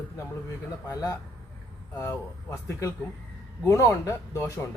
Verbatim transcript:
നമ്മൾ ഉപയോഗിക്കുന്ന പല വസ്തുക്കൾക്കും ഗുണമുണ്ട്, ദോഷമുണ്ട്.